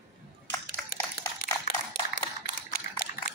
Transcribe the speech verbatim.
(no speech)